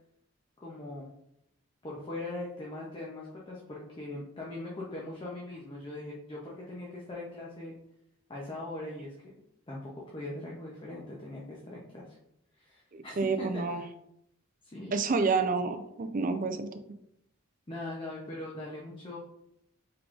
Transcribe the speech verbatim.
como por fuera del tema de tener mascotas, porque también me culpé mucho a mí mismo. Yo dije, ¿yo por qué tenía que estar en clase a esa hora? Y es que tampoco podía hacer algo diferente, tenía que estar en clase. Sí, pues no. Sí. Eso ya no, no puede ser todo. Nada, Gaby, pero dale mucho